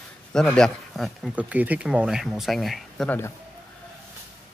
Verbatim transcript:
Rất là đẹp. Đấy, em cực kỳ thích cái màu này, màu xanh này, rất là đẹp.